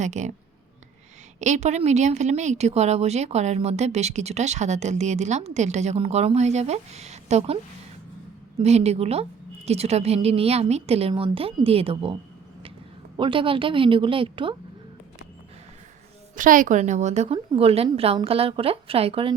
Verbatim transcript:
থাকে। এরপরে মিডিয়াম ফ্লেমে একটি কড়া বসিয়ে কড়াইয়ের মধ্যে বেশ কিছুটা সাদা তেল দিয়ে দিলাম। তেলটা যখন গরম হয়ে যাবে তখন ভেন্ডিগুলো কিছুটা ভেন্ডি নিয়ে আমি তেলের মধ্যে দিয়ে দেবো। উল্টে পাল্টে ভেন্ডিগুলো একটু ফ্রাই করে নেব। দেখুন গোল্ডেন ব্রাউন কালার করে ফ্রাই করে